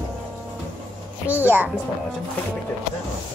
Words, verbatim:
Vier. This one, I didn't take a picture of that one.